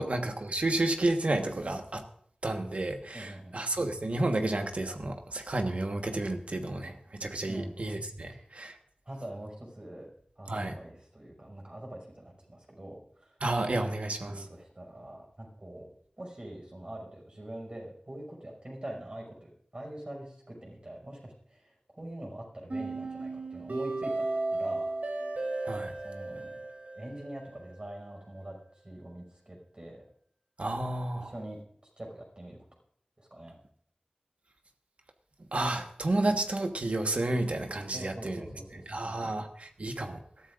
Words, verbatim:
なんかこう収集しきれてないところがあったんで、うん、あ、そうですね。日本だけじゃなくて、その世界に目を向けてみるっていうのもね、めちゃくちゃいい、うん、いいですね。あとはもう一つアドバイスというか、はい、なんかアドバイスみたいになってますけど、あ、いや、お願いします。としたら、なんかこう、もしそのある程度自分でこういうことやってみたいな、ああいうこと、ああいうサービス作ってみたい、もしかしてこういうのがあったら便利なんじゃないかっていうのを思いついたら、はい、そのエンジニアとかデザイナーの友達を見つけて、あ一緒にちっちゃくやってみることですかね。あ、友達と起業するみたいな感じでやってみるんですね。ああ、いいかも。